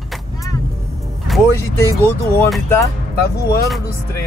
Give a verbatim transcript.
Hoje tem gol do homem, tá? Tá voando nos treinos.